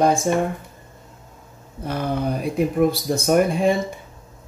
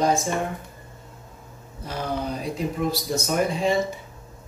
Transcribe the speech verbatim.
fertilizer. Uh, it improves the soil health